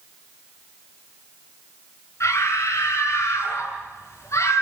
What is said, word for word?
(no speech)